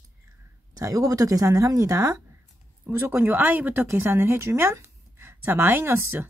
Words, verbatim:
자, 요거부터 계산을 합니다. 무조건 요 i부터 계산을 해주면 자, 마이너스